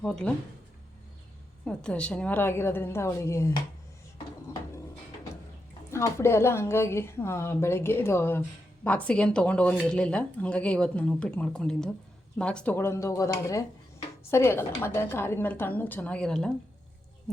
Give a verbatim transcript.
ಹೋದ್ಲು. ಇವತ್ತು ಶನಿವಾರ ಆಗಿರೋದ್ರಿಂದ ಅವಳಿಗೆ ಹಾಫ್ ಡೇ ಅಲ್ಲ, ಹಾಗಾಗಿ ಬೆಳಗ್ಗೆ ಇದು ಬಾಕ್ಸಿಗೆ ಏನು ತೊಗೊಂಡು ಹೋಗಂಗಿರಲಿಲ್ಲ. ಹಾಗಾಗಿ ಇವತ್ತು ನಾನು ಉಪ್ಪಿಟ್ಟು ಮಾಡ್ಕೊಂಡಿದ್ದು. ಬಾಕ್ಸ್ ತೊಗೊಂಡು ಹೋಗೋದಾದರೆ ಸರಿ ಆಗೋಲ್ಲ, ಮಧ್ಯಾಹ್ನಕ್ಕೆ ಆರಿದ ಮೇಲೆ ತಣ್ಣಗೆ ಚೆನ್ನಾಗಿರಲ್ಲ.